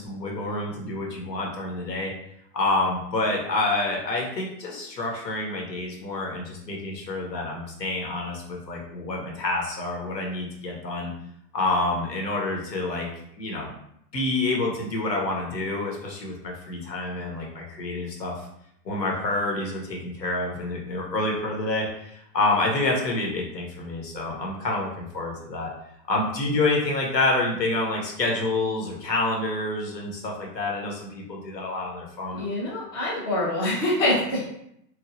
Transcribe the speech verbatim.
some wiggle room to do what you want during the day. Um, but uh, I think just structuring my days more and just making sure that I'm staying honest with like what my tasks are, what I need to get done, um, in order to like, you know, be able to do what I want to do, especially with my free time and like my creative stuff when my priorities are taken care of in the the early part of the day. Um, I think that's going to be a big thing for me. So I'm kind of looking forward to that. Um, do you do anything like that? Are you big on like schedules or calendars and stuff like that? I know some people do that a lot on their phone. You know, I'm horrible.